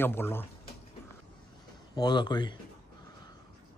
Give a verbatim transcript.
बोल रहा हूँ और कोई